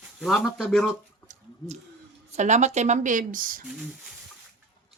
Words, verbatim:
Salamat kay Birot. Salamat kay Ma'am Bibs.